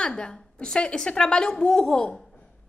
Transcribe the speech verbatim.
Nada. Isso é, isso é trabalho burro.